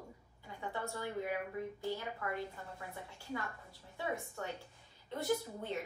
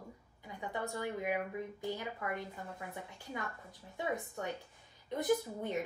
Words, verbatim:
And I thought that was really weird. I remember being at a party and telling my friends, like, I cannot quench my thirst. Like, it was just weird.